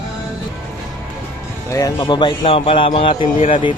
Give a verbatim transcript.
So ayan, mababait naman pala mga tindira dito.